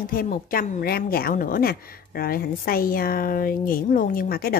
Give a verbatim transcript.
thêm một trăm gam gạo nữa nè, rồi Hạnh xay uh, nhuyễn luôn. Nhưng mà cái đợt